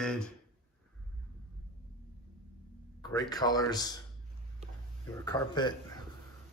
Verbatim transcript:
Great colors. Your carpet.